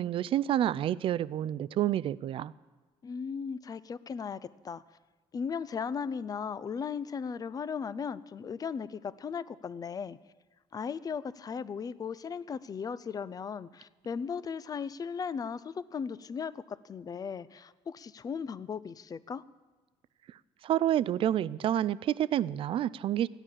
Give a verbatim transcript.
도 신선한 아이디어를 모으는 데 도움이 되고요. 음, 잘 기억해 놔야겠다. 익명 제한함이나 온라인 채널을 활용하면 좀 의견 내기가 편할 것 같네. 아이디어가 잘 모이고 실행까지 이어지려면 멤버들 사이 신뢰나 소속감도 중요할 것 같은데 혹시 좋은 방법이 있을까? 서로의 노력을 인정하는 피드백 문화와 정기